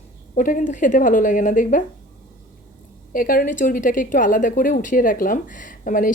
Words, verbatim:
ওটা কিন্তু খেতে ভালো লাগে না, দেখবা। এ কারণে চর্বিটাকে একটু আলাদা করে উঠিয়ে রাখলাম, মানে